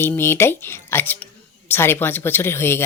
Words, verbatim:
এই মেয়েটাই আজ সাড়ে পাঁচ বছরের হয়ে গেল।